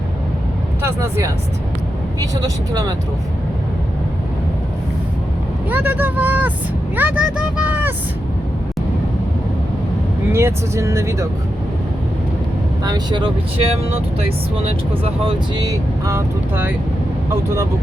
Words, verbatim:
Czas na zjazd. pięćdziesiąt osiem kilometrów. Jadę do was! Jadę do was! Niecodzienny widok. Tam się robi ciemno, tutaj słoneczko zachodzi, a tutaj auto na boku